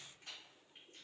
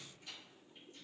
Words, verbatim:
(no speech)